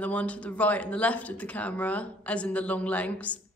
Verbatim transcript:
The one to the right and the left of the camera, as in the long lengths,